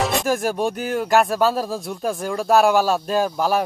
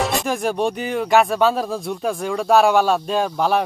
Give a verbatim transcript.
বৌদি গাছে বাঁধার ঝুলতেছে, ওটা তো আরো ভালো ভালো